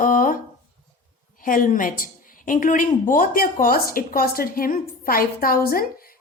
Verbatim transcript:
a helmet. Including both their cost, it costed him five thousand